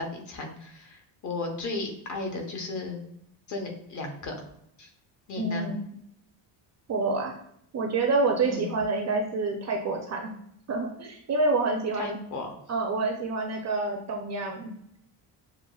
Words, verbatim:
你猜，我最爱的就是这两个，你呢？嗯，我啊，我觉得我最喜嗯，欢的应该是泰国餐，因为我很喜欢，泰国，呃，我很喜欢那个东阳，